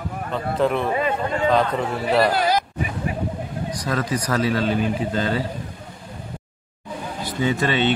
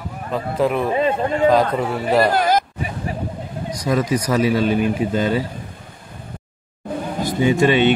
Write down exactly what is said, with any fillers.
ಭಕ್ತರು ಕಾತುರದಿಂದ ಸರತಿ ಸಾಲಿನಲ್ಲಿ ನಿಂತಿದ್ದಾರೆ. ಸ್ನೇಹಿತರೆ,